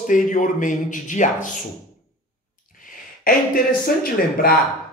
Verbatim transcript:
posteriormente de aço. É interessante lembrar